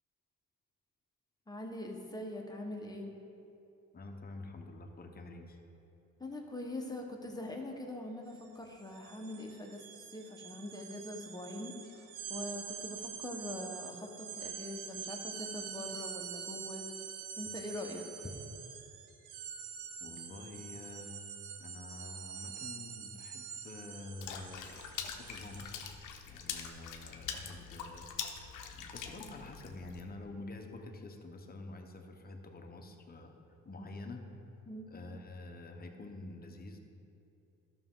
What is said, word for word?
علي، ازيك؟ عامل ايه؟ انا تمام الحمد لله. اخبارك يا نريم؟ انا كويسه. كنت زهقانه كده وعماله افكر هعمل ايه في اجازه الصيف عشان عندي اجازه اسبوعين. وكنت بفكر اخطط لاجازه، مش عارفه اسافر بره ولا جوه. انت ايه رايك؟ والله آه، انا عامه بحب آه، اسافر جوه مصر. يعني آه، الواحد آه، بس برضه على حسب. يعني انا لو مجهز باكت ليست مثلا وعايز اسافر في حته بره مصر آه، معينه، مم. آه، هيكون لذيذ.